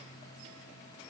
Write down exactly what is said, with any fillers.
(no speech)